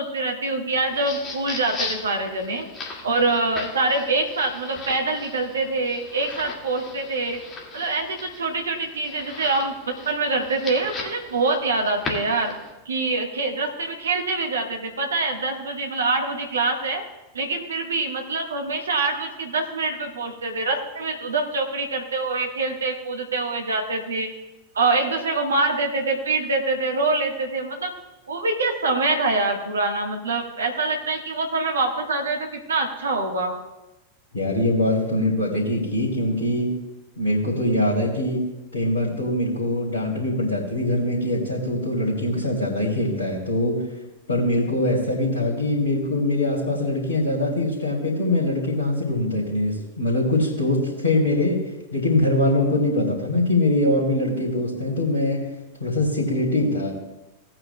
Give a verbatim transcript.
सोचती रहती हूँ कि आज स्कूल जाते थे सारे जने और सारे एक साथ मतलब पैदल निकलते थे, एक साथ पहुंचते थे, मतलब ऐसे कुछ छोटी छोटी चीजें जैसे हम बचपन में करते थे मुझे बहुत याद आती है यार कि रास्ते में खेलते हुए जाते थे। पता है दस बजे मतलब आठ बजे क्लास है लेकिन फिर भी मतलब हमेशा आठ बज के दस मिनट पे पहुंचते थे। रास्ते में उधम चौकड़ी करते हुए खेलते कूदते हुए जाते थे और एक दूसरे को मार देते थे, पीट देते थे, रो लेते थे। मतलब वो भी क्या समय था यार पुराना, मतलब ऐसा लगता है कि वो समय वापस आ जाए तो कितना अच्छा होगा। यार ये बात तुमने पते की की क्योंकि मेरे को तो याद है कि कई बार तो मेरे को डांट भी पड़ जाती थी घर में कि अच्छा तू तो लड़कियों के साथ ज़्यादा ही खेलता है। तो पर मेरे को ऐसा भी था कि मेरे को मेरे आसपास लड़कियां ज़्यादा थी उस टाइम पे, तो मैं लड़के कहाँ से ढूंढता इतने, मतलब कुछ दोस्त थे मेरे लेकिन घर वालों को नहीं पता था ना कि मेरे और भी लड़के दोस्त हैं, तो मैं थोड़ा सा सिक्रेटिव था।